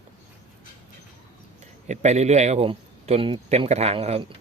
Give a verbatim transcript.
เห็ดไปเรื่อยๆครับผมจนเต็มกระถางครับ